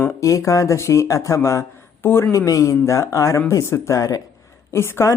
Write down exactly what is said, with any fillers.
ಏಕಾದಶಿ ಅಥವಾ ಪೂರ್ಣಿಮೆಯಿಂದ ಆರಂಭಿಸುತ್ತಾರೆ. ಇಸ್ಕಾನ್